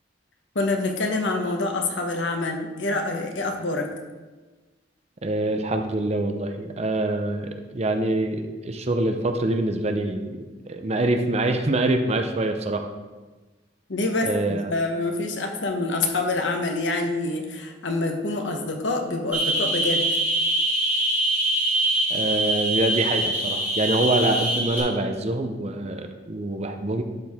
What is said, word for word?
كنا بنتكلم عن موضوع أصحاب العمل، إيه رأيك؟ إيه أخبارك؟ آه الحمد لله والله. آه يعني الشغل الفترة دي بالنسبة لي مقرف معايا مقرف معايا شوية بصراحة. ليه بس آه كده؟ مفيش أحسن من أصحاب العمل يعني. أما يكونوا أصدقاء بيبقوا أصدقاء بجد. آه دي دي حقيقة بصراحة، يعني هو على قد ما أنا بعزهم و- وبحبهم،